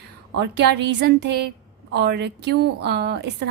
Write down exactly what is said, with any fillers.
और क्या रीज़न थे और क्यों इस तरह